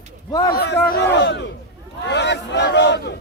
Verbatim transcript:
Власть народу! Власть народу!